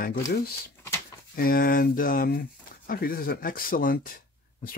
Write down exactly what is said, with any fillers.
languages. And um, actually, this is an excellent instruction.